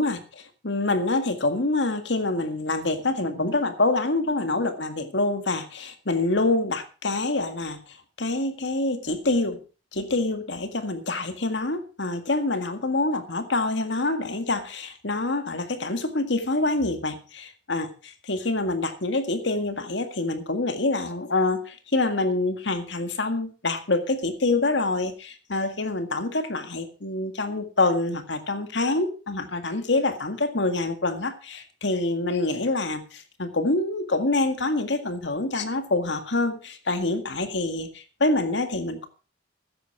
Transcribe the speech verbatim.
Rồi, ừm, mình á thì cũng, ơ, khi mà mình làm việc á thì mình cũng rất là cố gắng, rất là nỗ lực làm việc luôn và mình luôn đặt cái, gọi là, cái cái chỉ tiêu chỉ tiêu để cho mình chạy theo nó, ờ, chứ mình hổng có muốn là bỏ trôi theo nó để cho nó, gọi là, cái cảm xúc nó chi phối quá nhiều bạn. À, thì khi mà mình đặt những cái chỉ tiêu như vậy á thì mình cũng nghĩ là, ờ, khi mà mình hoàn thành xong, đạt được cái chỉ tiêu đó rồi, ờ, khi mà mình tổng kết lại, ừm, trong tuần hoặc là trong tháng, hoặc là thậm chí là tổng kết mười ngày một lần á, thì mình nghĩ là, ờ, cũng cũng nên có những cái phần thưởng cho nó phù hợp hơn. Và hiện tại thì với mình á thì mình